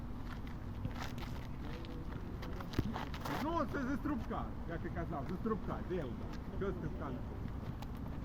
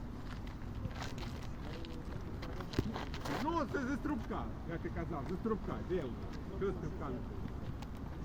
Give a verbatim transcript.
Ну, це за струбка, як ти казав, за струбка. Де удар? Що струбка не було?